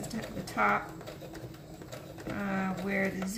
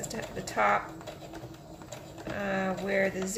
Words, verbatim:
the top uh, where the